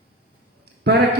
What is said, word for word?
para que